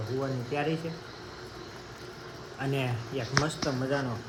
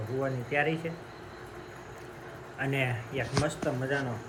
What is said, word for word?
ભુવનની તૈયારી છે અને એક મસ્ત મજાનો